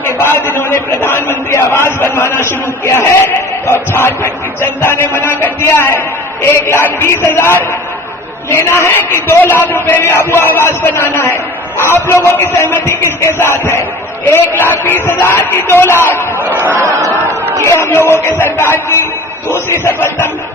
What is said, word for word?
के बाद इन्होंने प्रधानमंत्री आवास बनवाना शुरू किया है तो झारखंड की जनता ने मना कर दिया है। एक लाख बीस हजार लेना है कि दो लाख रुपए में अब वो आवास बनाना है। आप लोगों की सहमति किसके साथ है? एक लाख बीस हजार की दो लाख? ये हम लोगों के सरकार की दूसरी सफलता